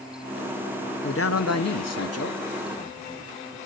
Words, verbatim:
Go down on thy knees, Sancho."